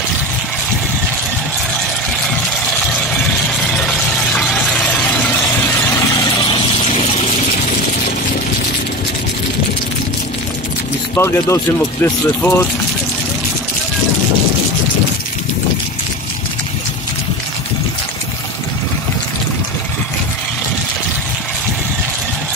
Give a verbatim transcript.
מספר גדול של מוקדי שריפות.